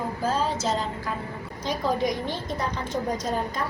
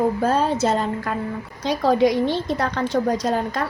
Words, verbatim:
Coba jalankan. Oke, kode ini kita akan coba jalankan